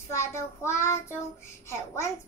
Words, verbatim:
Father Hua Zhong had once